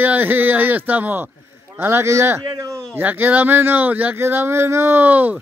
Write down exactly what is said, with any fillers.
Ahí, ahí estamos. A la que ya, ya queda menos, ya queda menos.